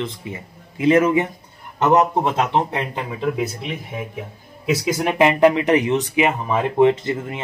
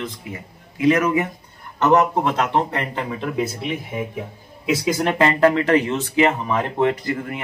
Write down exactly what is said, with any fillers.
Use किया। Clear हो गया। अब आपको बताता हूँ पेंटामीटर बेसिकली है क्या। किस किस ने पेंटामीटर यूज किया हमारे पोएट्री की दुनिया